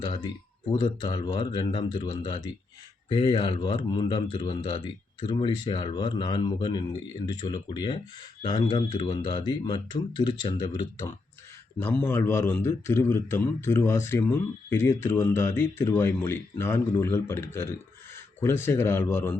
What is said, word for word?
தாதி, பூதத்தாழ்வார் இரண்டாம் திருவந்தாதி, பேயாழ்வார் மூன்றாம் திருவந்தாதி, திருமழிசை ஆழ்வார் நான்முகன் என்று சொல்லக்கூடிய நான்காம் திருவந்தாதி மற்றும் திருச்சந்த விருத்தம். நம்மாழ்வார் வந்து திருவிருத்தமும் திருவாசிரியமும் பெரிய திருவந்தாதி திருவாய்மொழி நான்கு நூல்கள் படியிருக்காரு. குலசேகர ஆழ்வார் வந்து